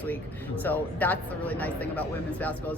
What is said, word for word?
week. So that's the really nice thing about women's basketball.